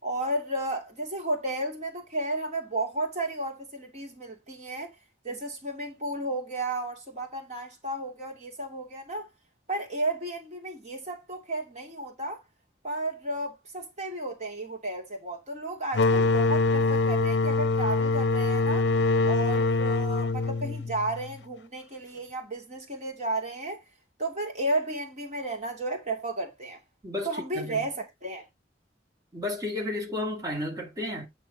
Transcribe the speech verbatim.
और अ, जैसे होटल्स में तो खैर हमें बहुत सारी और फैसिलिटीज मिलती हैं, जैसे स्विमिंग पूल हो गया और सुबह का नाश्ता हो गया और ये सब हो गया ना। पर एयरबीएनबी में ये सब तो खैर नहीं होता। पर अ, सस्ते भी होते हैं ये होटल से बहुत, तो लोग आजकल बहुत प्रेफर कर रहे हैं कि अगर ट्रैवल कर रहे हैं ना और अ, मतलब कहीं जा रहे हैं घूमने के लिए या बिजनेस के लिए जा रहे हैं, तो फिर एयरबीएनबी में रहना जो है प्रेफर करते हैं। बस तो हम ठीक भी है फिर। रह सकते हैं। बस ठीक है फिर, इसको हम फाइनल करते हैं।